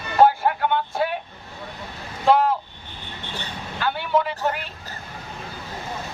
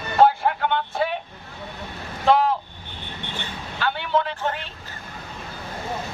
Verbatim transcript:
পয়সা কামাচ্ছে। তো আমি মনে করি